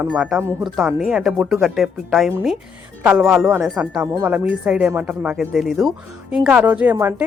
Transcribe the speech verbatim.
అనమాట. ముహూర్తాన్ని అంటే బొట్టు కట్టే టైంని తల్వాలు అనేసి అంటాము, మళ్ళీ మీ సైడ్ ఏమంటారు నాకైతే తెలీదు. ఇంకా ఆ రోజు ఏమంటే